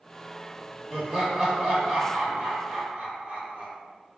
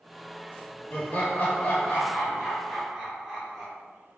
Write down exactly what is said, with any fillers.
(no speech)